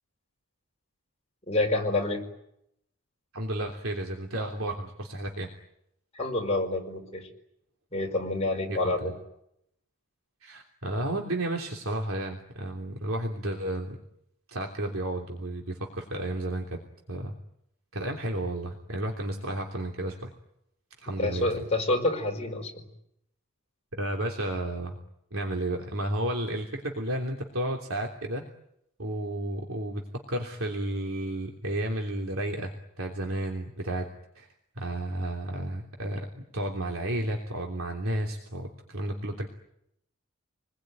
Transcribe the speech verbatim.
ازيك يا احمد عامل ايه؟ الحمد لله بخير يا زيد، انت ايه اخبارك؟ اخبار صحتك ايه؟ الحمد لله والله كله بخير. ايه طمني عليك وعلى الحمد لله. العمل. آه، هو الدنيا ماشيه الصراحه يعني آم، الواحد آه، ساعات كده بيقعد وبيفكر في ايام زمان. كانت آه، كانت ايام حلوه والله، يعني الواحد كان مستريح اكتر من كده شويه. الحمد انت سو... لله. انت صوتك حزين اصلا. يا باشا، نعمل ايه بقى؟ ما هو ال- الفكره كلها ان انت بتقعد ساعات كده و... وبتفكر في الايام الرايقه بتاعت زمان، بتاعت آه... آه... بتقعد مع العيله، بتقعد مع الناس، بتقعد الكلام ده كله.